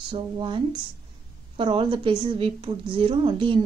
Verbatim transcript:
So once for all the places we put zero, only in